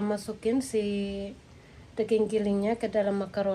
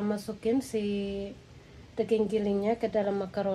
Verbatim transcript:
masukin si daging gilingnya ke dalam makaroni.